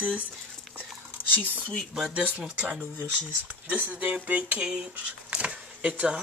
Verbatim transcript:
this. She's sweet, but this one's kind of vicious. This is their big cage. It's a